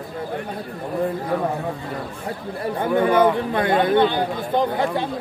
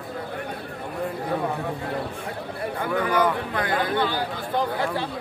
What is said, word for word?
عم يعودون معي